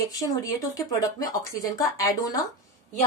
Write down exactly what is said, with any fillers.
reaction हो रही है तो उसके प्रोडक्ट में ऑक्सीजन का ऐड होना, या